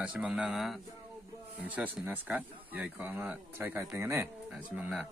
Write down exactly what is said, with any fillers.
Simang na nga, yung sauce ni Naskat, yay ko nga try kahit nga eh, simang na.